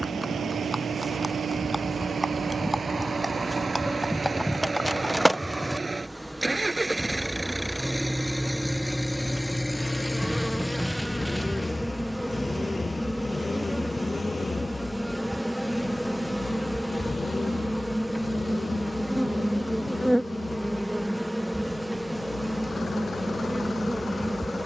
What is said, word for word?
(no speech)